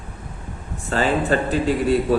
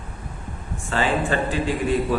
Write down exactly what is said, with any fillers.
sine thirty degree को